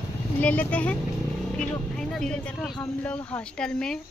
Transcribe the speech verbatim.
ले लेते हैं। फिर तो हम लोग हॉस्टल में